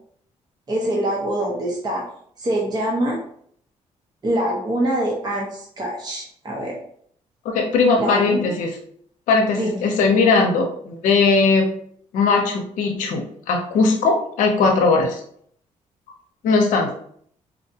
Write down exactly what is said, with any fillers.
es el lago donde está. Se llama Laguna de Ancash. A ver. Ok, primo, paréntesis. Paréntesis. Sí. Estoy mirando. De Machu Picchu a Cusco hay cuatro horas. No es tanto.